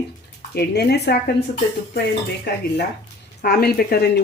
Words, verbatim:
ಎಣ್ಣೆನೇ ಸಾಕನ್ಸುತ್ತೆ, ತುಪ್ಪ ಏನು ಬೇಕಾಗಿಲ್ಲ. ಆಮೇಲೆ ಬೇಕಾದ್ರೆ ನೀವು